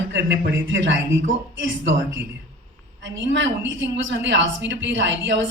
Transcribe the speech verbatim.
करने पड़े थे रायली को इस दौर के लिए? I mean, my only thing was when they asked me to play Riley, I was